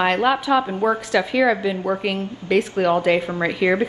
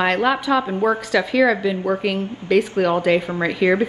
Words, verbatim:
my laptop and work stuff here. I've been working basically all day from right here because